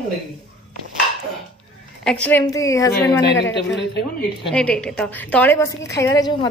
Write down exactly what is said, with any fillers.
actually एमती husband माने करे एट एट तो तळे बसिकी खाइबारे जो